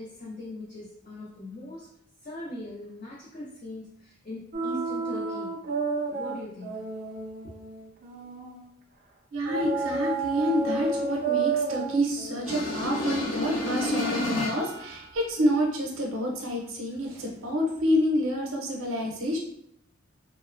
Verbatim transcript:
is something which is one of the most surreal, magical scenes in Eastern Turkey. What do you think? Yeah, exactly, and that's what makes Turkey such a powerful podcast because it's not just about sightseeing, it's about feeling layers of civilization